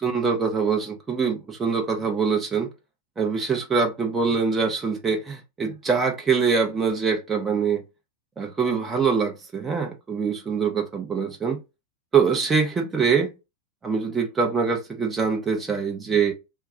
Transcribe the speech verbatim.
সুন্দর কথা বলছেন। খুবই সুন্দর কথা বলেছেন। আ বিশেষ করে আপনি বললেন যে আসলে এই চা খেলে আপনার যে একটা মানে আ খুবই ভালো লাগছে, হ্যাঁ? খুবই সুন্দর কথা বলেছেন। তো সেই ক্ষেত্রে আমি যদি একটু আপনার কাছ থেকে জানতে চাই যে